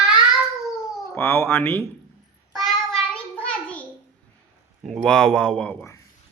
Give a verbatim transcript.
पाव आणि भाजी. वा वा वा वा.